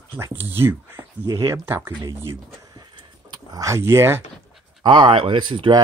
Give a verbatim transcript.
Like you. Yeah, I'm talking to you. Uh, yeah. All right, well, this is drag.